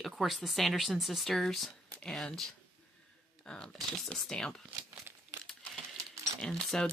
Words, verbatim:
of course, the Sanderson sisters, and um, it's just a stamp. And so